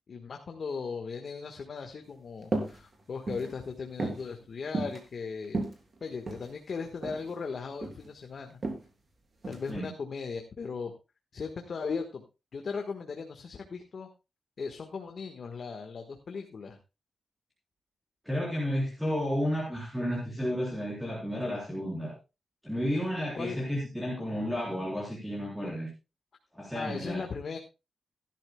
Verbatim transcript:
Y más cuando viene una semana así como vos que ahorita estás terminando de estudiar y que, oye, que también querés tener algo relajado el fin de semana. Tal vez una Sí. comedia, pero siempre estoy abierto. Yo te recomendaría, no sé si has visto, eh, Son como niños, la- las dos películas. Creo que me he visto una, pero no estoy seguro si me he visto la primera o la segunda. Me vi una en la que ¿Cuál? sé que se tiran como un lago o algo así que yo me acuerde. Hace Ah, años esa es la ya. primera.